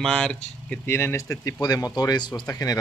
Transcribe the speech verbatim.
March que tienen este tipo de motores o esta generación